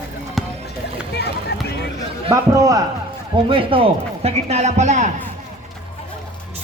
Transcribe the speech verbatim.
Baproa, Pumuesto, sa gitna lang pala.